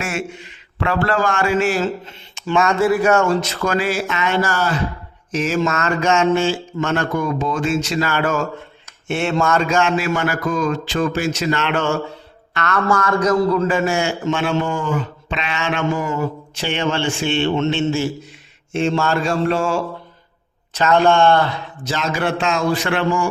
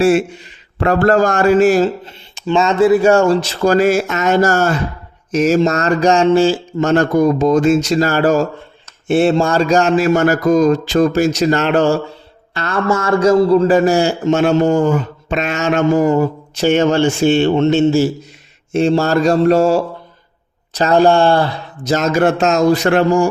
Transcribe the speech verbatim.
ప్రభుల వారిని మాదిరిగా ఉంచుకొని ఆయన ఏ మార్గాన్ని మనకు బోధించినాడో, ఏ మార్గాన్ని మనకు చూపించినాడో ఆ మార్గం గుండానే మనము ప్రయాణము చేయవలసి ఉండింది. ఈ మార్గంలో చాలా జాగ్రత్త అవసరము.